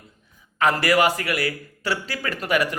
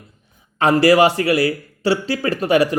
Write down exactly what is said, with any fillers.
അന്തേവാസികളെ തൃപ്തിപ്പെടുത്തുന്ന തരത്തിൽ